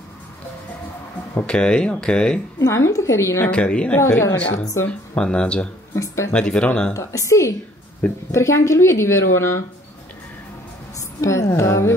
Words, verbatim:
Ok, ok. No, è molto carina. È carina, è carina. Ragazzo. Mannaggia. Aspetta. Ma è di Verona? Aspetta. Sì, perché anche lui è di Verona. Aspetta, ah.